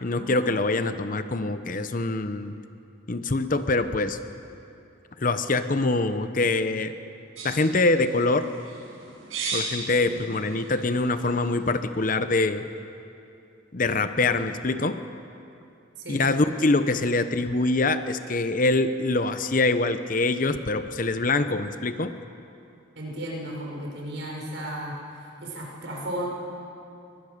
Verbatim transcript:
Y no quiero que lo vayan a tomar como que es un insulto, pero pues lo hacía como que la gente de color o la gente pues morenita tiene una forma muy particular de, de rapear, ¿me explico? Sí. Y a Duki lo que se le atribuía es que él lo hacía igual que ellos, pero pues él es blanco, ¿me explico? Entiendo, como que tenía esa, esa trafón.